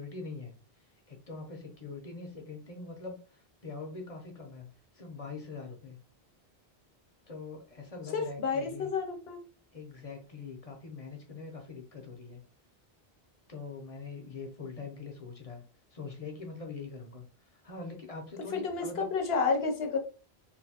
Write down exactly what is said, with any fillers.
Security नहीं है, एक तो वहाँ पे सिक्योरिटी नहीं है, सेकेंड थिंग मतलब पे आउट भी काफ़ी कम है, सिर्फ बाईस हज़ार रुपये। तो ऐसा लग रहा है सिर्फ बाईस हज़ार रुपये एग्जैक्टली, काफ़ी मैनेज करने में काफ़ी दिक्कत हो रही है। तो मैंने ये फुल टाइम के लिए सोच रहा है सोच लिया कि मतलब यही करूँगा। हाँ लेकिन आपसे तो फिर तुम इसका प्रचार कैसे कर